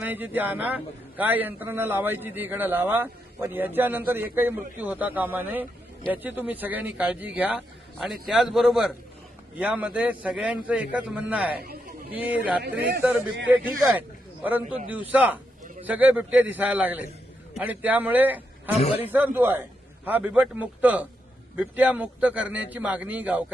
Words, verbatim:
ती आणा, काय यंत्रणा लावायची ती इकडे लावा, पण याच्यानंतर एकही मृत्यू होता कामा नये याची तुम्ही सगळ्यांनी काळजी घ्या. आणि त्याचबरोबर यामध्ये सगळ्यांचं एकच म्हणणं आहे की रात्री तर बिबटे ठीक आहे, परंतु दिवसा सगळे बिबटे दिसायला लागले आणि त्यामुळे हा परिसर जो आहे हा बिबट मुक्त बिबट्या मुक्त करण्याची मागणी गावकऱ्यांनी